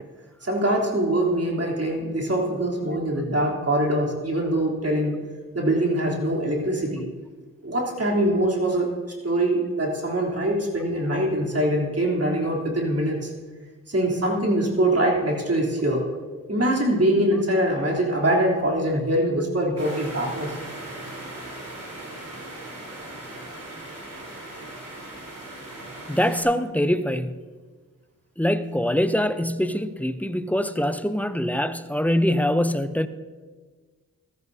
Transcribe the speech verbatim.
Some guards who work nearby claim they saw figures moving in the dark corridors, even though telling the building has no electricity. What scared me most was a story that someone tried spending a night inside and came running out within minutes, saying something whispered right next to his ear. Imagine being inside an imagine abandoned college and hearing a whisper in total darkness. That sounds terrifying. Like college are especially creepy because classroom or labs already have a certain